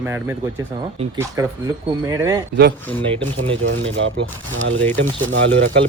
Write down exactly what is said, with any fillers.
మేడ మీదకి వచ్చేసాం. ఇంక ఇక్కడ ఫుల్ కుమ్మేయడమే. ఇదో ఇన్ని ఐటమ్స్ ఉన్నాయి చూడండి లోపల. నాలుగు ఐటమ్స్, నాలుగు రకాల